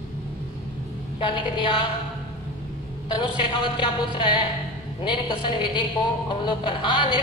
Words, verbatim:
क्या लिख दिया? तनुज शेखावत क्या पूछ रहा है? निर्कसन विधि को अवलोकन। हाँ